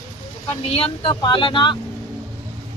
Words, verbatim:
ఒక నియంత పాలన